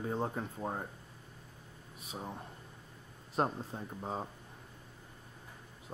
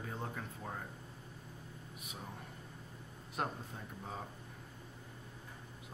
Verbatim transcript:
be looking for it. So, something to think about.